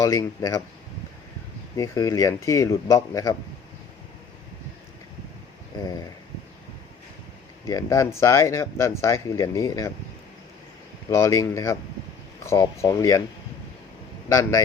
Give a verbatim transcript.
ลิงนะครับนี่คือเหรียญที่หลุดบล็อกนะครับเหรียญด้านซ้ายนะครับด้านซ้ายคือเหรียญนี้นะครับลอลิงนะครับขอบของเหรียญด้านใน